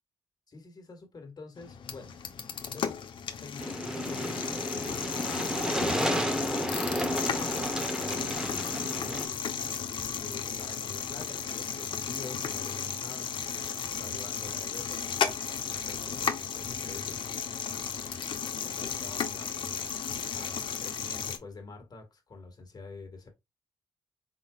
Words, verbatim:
Sí, sí, sí, está súper. Entonces, bueno, entonces seguimos. Eh, estaba en la playa con mis tíos, mi madre enojada, estaba llevando la galleta, pero increíble, ¿no? Esta historia, el crecimiento pues de Marta con la ausencia de, de